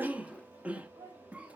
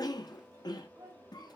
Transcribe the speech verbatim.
(no speech)